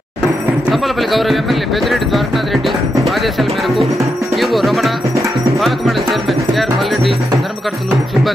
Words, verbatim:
తంబలపల్లి గౌరవ ఎమ్మెల్యే పెద్దిరెడ్డి ద్వారకానాథ్ రెడ్డి ఆదేశాల మేరకు ఈవో రమణ, పాలక మండలి చైర్మన్ కెఆర్ మల్రెడ్డి, ధర్మకర్తలు, సిబ్బంది